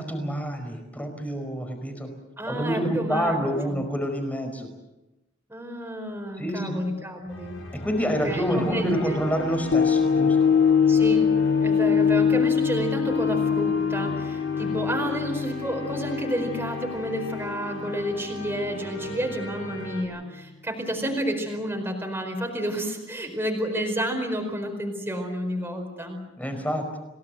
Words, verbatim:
Stato male, proprio capito? Ho Ah, è dovuto proprio male, rifarlo sì. uno, quello lì in mezzo. Ah, Sì, sì. cavoli, cavoli. E quindi hai Eh, ragione, uno deve vedi? controllare lo stesso, giusto. Sì, è vero, è vero. Anche a me succede ogni tanto con la frutta, tipo ah, lei non so, tipo cose anche delicate come le fragole, le ciliegie, le ciliegie mamma mia, capita sempre che ce n'è una andata male, infatti devo s le gu le esamino con attenzione ogni volta. Eh, infatti.